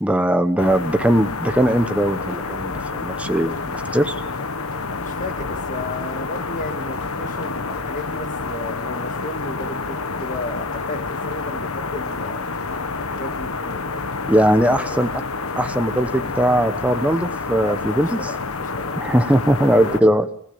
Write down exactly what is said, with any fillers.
ده ده ده كان ده كان امتى دوت ولا كان في ماتش ايه ما تفتكرش؟ مش فاكر بس آه، برضه يعني ما افتكرش الحاجات دي بس آه، هو مشهور مدرب تركي كده حتى كريستيانو كان بيحب الحاجات دي يعني احسن احسن مدرب تركي بتاع بتاع رونالدو في في مش يوفنتوس. عارف مش عارف. انا قلت كده بقى.